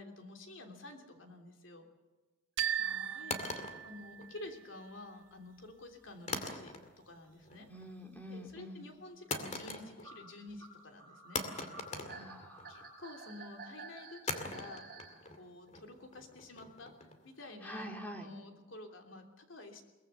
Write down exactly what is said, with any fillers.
るともう深夜のさんじとかなんですよ。で、あの、起きる時間は、あの、トルコ時間のろくじとかなんですね。うんうんで、それって日うん。本時間のじゅうにじ、お昼じゅうにじとかなんですね。結構その体内時計がこうトルコ化してしまったみたいな、はいはい。あの、ところが、まあ、多々あいし